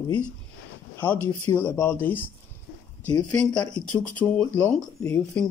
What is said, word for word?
How do you feel about this? Do you think that it took too long? Do you think